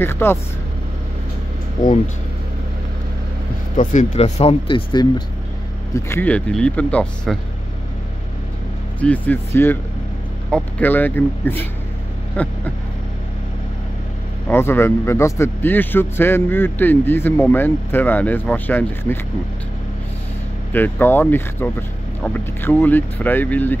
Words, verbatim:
ich das. Und das Interessante ist immer, die Kühe, die lieben das. Die ist jetzt hier abgelegen. Also wenn, wenn das der Tierschutz sehen würde in diesem Moment, wäre es wahrscheinlich nicht gut. Geht gar nicht, oder? Aber die Kuh liegt freiwillig